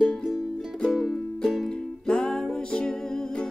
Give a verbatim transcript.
(no speech)